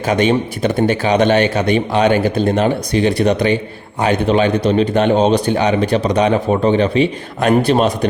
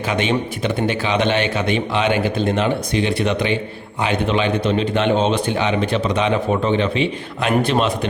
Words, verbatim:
കഥയും ചിത്രത്തിൻ്റെ കാതലായ കഥയും ആ രംഗത്തിൽ നിന്നാണ് സ്വീകരിച്ചത് അത്രേ. ആയിരത്തി തൊള്ളായിരത്തി തൊണ്ണൂറ്റി നാല് ഓഗസ്റ്റിൽ ആരംഭിച്ച പ്രധാന ഫോട്ടോഗ്രാഫി അഞ്ച് മാസത്തിൽ